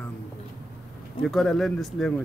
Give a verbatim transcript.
You gotta learn this language.